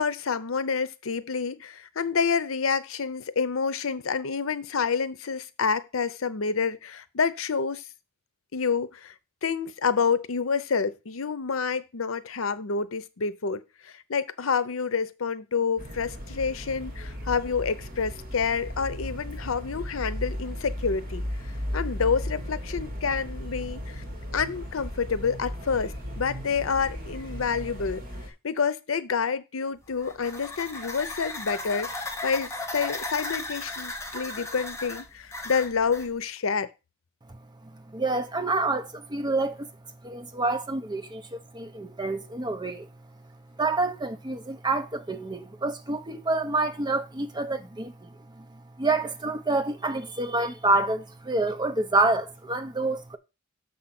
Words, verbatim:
for someone else deeply, and their reactions, emotions, and even silences act as a mirror that shows you things about yourself you might not have noticed before, like how you respond to frustration, how you express care, or even how you handle insecurity. And those reflections can be uncomfortable at first, but they are invaluable because they guide you to understand yourself better while si- simultaneously depending the love you share. Yes, and I also feel like this explains why some relationships feel intense in a way that are confusing at the beginning because two people might love each other deeply, yet still carry unexamined patterns, fear, or desires when those